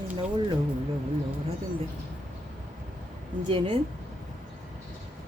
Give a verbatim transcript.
올라올라 올라 올라 올라 하던데 이제는